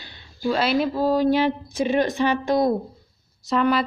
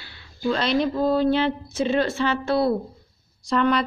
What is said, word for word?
Dua ini punya jeruk satu sama